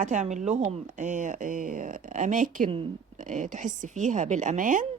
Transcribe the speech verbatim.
هتعمل لهم اماكن تحس فيها بالامان